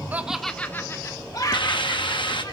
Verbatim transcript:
(no speech)